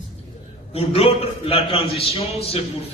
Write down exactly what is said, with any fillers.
Pour d'autres, la transition, c'est pour